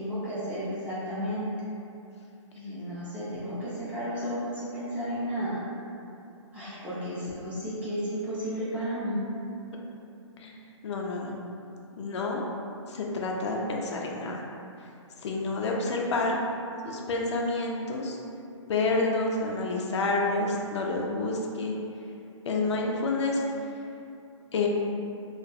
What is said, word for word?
tengo que hacer exactamente? Eh, no sé, tengo que cerrar los ojos y pensar en nada. Ay, porque esto sí que es imposible para mí. No, no, no. No se trata de pensar en nada, sino de observar sus pensamientos, verlos, analizarlos, no los busque. El mindfulness eh,